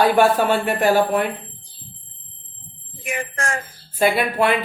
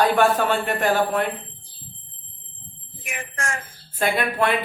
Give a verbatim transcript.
आज बात समझ में पहला point? Yes sir. Second point